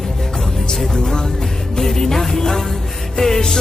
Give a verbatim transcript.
কমেছে দুয়ার, দেরি নাহি আর এসো।